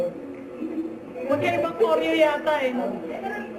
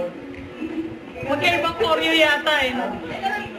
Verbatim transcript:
Magkaibang koryo yata eh.